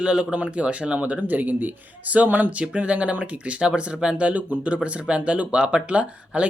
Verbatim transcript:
జిల్లాలో కూడా మనకి వర్షాలు నమోదవడం జరిగింది. సో మనం చెప్పిన విధంగానే మనకి కృష్ణా పరిసర ప్రాంతాలు, గుంటూరు పరిసర ప్రాంతాలు, బాపట్ల, అలాగే